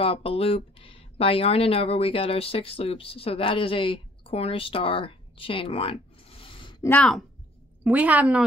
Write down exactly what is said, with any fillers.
drop a loop. By yarning over, we got our six loops, so that is a corner star chain one. Now we have no